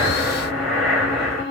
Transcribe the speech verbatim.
(no speech)